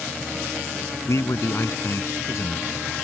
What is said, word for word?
We were the Eichmann's prisoners.